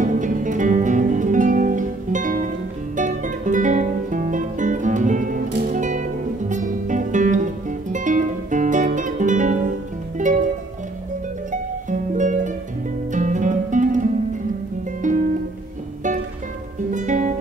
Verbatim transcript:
(no speech)